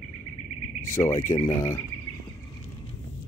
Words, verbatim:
so I can uh,